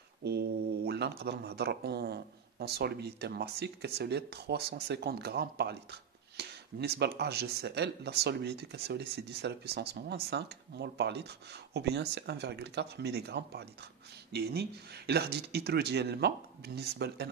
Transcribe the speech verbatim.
ولا نقدر نهضر اون اون solubilité massique كتساوي trois cent cinquante غرام par litre. بالنسبه ل H C L la solubilité كتساوي سي dix à la puissance moins cinq mol par litre ou bien c'est un virgule quatre milligrammes par litre. يعني الا خديت ايترو ديال الماء بالنسبه ل